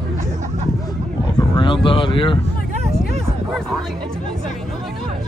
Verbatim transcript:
Walk around out here. Oh my gosh, yes, of course. I'm like, it took me a second. Oh my gosh.